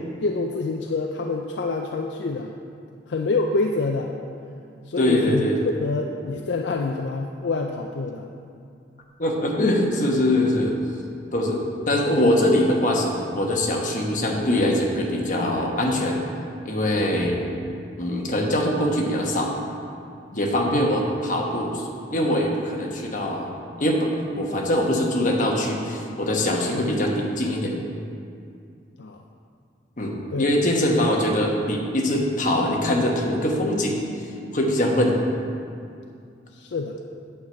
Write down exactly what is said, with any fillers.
电动自行车他们穿来穿去的，很没有规则的，所以适合你在那里什么户外跑步的。是是是是，都是。但是我这里的话是我的小区相对来讲会比较安全，因为嗯可能交通工具比较少，也方便我跑步，因为我也不可能去到，因为我反正我不是住在闹区，我的小区会比较近一点。嗯，因为健身房我觉得你一直跑，你看着同一个风景会比较闷。是的。